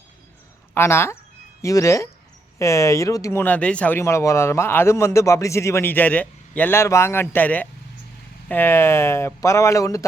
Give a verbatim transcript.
ஆனால் இவர் இருபத்தி மூணாந்தேதி சபரிமலை போகிறாருமா. அதுவும் வந்து பப்ளிசிட்டி பண்ணிக்கிட்டார், எல்லோரும் வாங்கன்ட்டார். பரவாயில்ல, ஒன்று